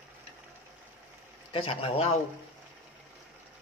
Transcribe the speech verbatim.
Cái sạc màn lâu